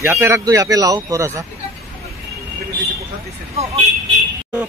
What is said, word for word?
यहाँ पे रख दो, यहाँ पे लाओ थोड़ा सा।